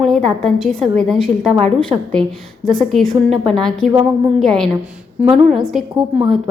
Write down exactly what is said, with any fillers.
त्यामुळे दातांची संवेदनशीलता वाढू शकते, जसं की सुन्नपणा किंवा मग मुंग्या येणं. म्हणूनच ते खूप महत्त्वाचं